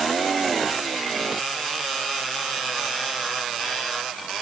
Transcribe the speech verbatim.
(no speech)